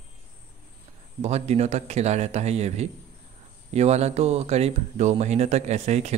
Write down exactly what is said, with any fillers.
बहुत दिनों तक खिला रहता है ये भी। ये वाला तो करीब दो महीने तक ऐसे ही खिला